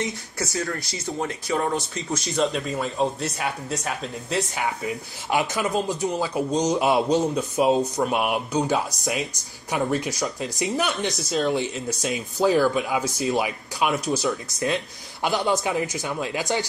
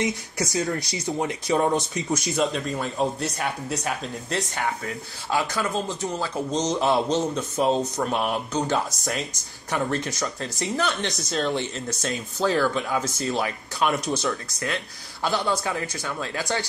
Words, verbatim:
considering she's the one that killed all those people. She's up there being like, oh, this happened, this happened, and this happened. Uh, kind of almost doing like a Will, uh, Willem Dafoe from uh, Boondock Saints, kind of reconstructing the scene. Not necessarily in the same flair, but obviously like kind of to a certain extent. I thought that was kind of interesting. I'm like, that's actually